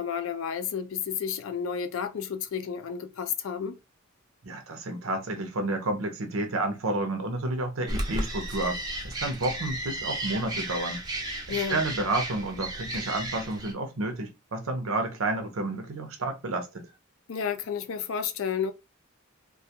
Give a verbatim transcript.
normalerweise, bis sie sich an neue Datenschutzregeln angepasst haben? Ja, das hängt tatsächlich von der Komplexität der Anforderungen und natürlich auch der I T-Struktur ab. Es kann Wochen bis auch Monate dauern. Ja. Externe Beratung und auch technische Anpassungen sind oft nötig, was dann gerade kleinere Firmen wirklich auch stark belastet. Ja, kann ich mir vorstellen.